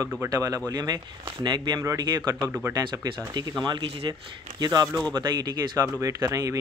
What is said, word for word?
दुपट्टा वाला वॉल्यूम है, नेक भी एम्ब्रॉयडरी है, कटवर्क दुपट्टा है सबके साथ, ठीक है, कमाल की चीज़ है। ये तो आप लोगों को बताइए, ठीक है, इसका आप लोग वेट कर रहे हैं, ये भी